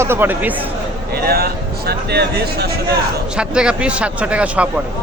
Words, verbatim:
কত পড়ে পিস? এটা ষাট টাকা পিস, সাতশো টাকা ষাট টাকা পিস, সাতশো টাকা শ পড়ে।